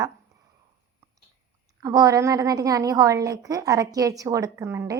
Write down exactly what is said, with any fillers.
അപ്പോൾ ഓരോന്നോരോന്നായിട്ട് ഞാൻ ഈ ഹോളിലേക്ക് ഇറക്കി വെച്ച് കൊടുക്കുന്നുണ്ട്.